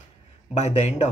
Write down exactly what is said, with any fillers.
By the end of